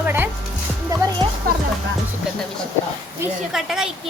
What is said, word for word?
ഇവിടെ എന്താ പറയാ വിഷുക്കട്ട കഴിക്കുക